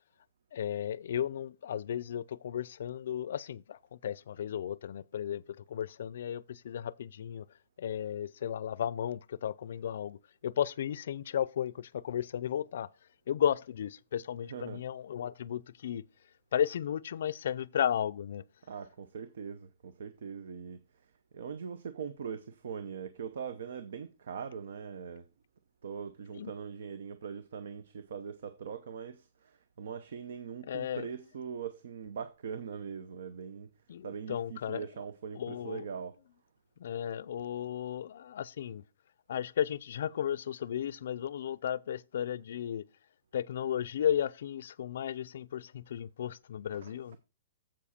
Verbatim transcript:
É, eu não, às vezes eu tô conversando, assim, acontece uma vez ou outra, né? Por exemplo, eu tô conversando e aí eu preciso rapidinho, é, sei lá, lavar a mão porque eu tava comendo algo. Eu posso ir sem tirar o fone, continuar conversando e voltar. Eu gosto disso. Pessoalmente, pra mim é um, é um atributo que parece inútil, mas serve pra algo, né? Ah, com certeza, com certeza. E onde você comprou esse fone? É que eu tava vendo é bem caro, né? Tô juntando um dinheirinho pra justamente fazer essa troca, mas eu não achei nenhum com É, preço assim bacana mesmo. É bem, tá bem então, difícil de cara, achar um fone com preço o, legal. é, o, assim, acho que a gente já conversou sobre isso, mas vamos voltar para a história de tecnologia e afins com mais de cem por cento de imposto no Brasil.